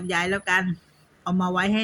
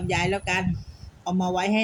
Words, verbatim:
ยายแล้วกันเอามาไว้ให้